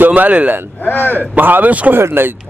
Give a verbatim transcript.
Somaliland maxaabiis ku xidhnayd